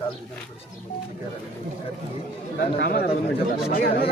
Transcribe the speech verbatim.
विधान परिषदेमध्ये जी काय रॅली